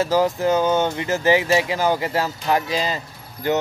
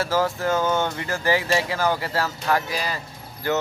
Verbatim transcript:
दोस्त वो वीडियो देख देख के ना वो कहते हैं हम थक गए हैं। जो